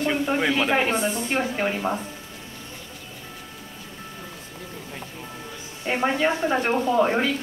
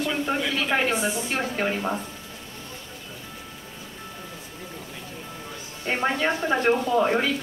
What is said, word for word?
ポイントを切り替えるような動きをしております。えマニアックな情報より